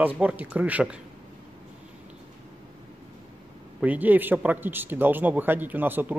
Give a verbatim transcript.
Разборки крышек. По идее, все практически должно выходить у нас от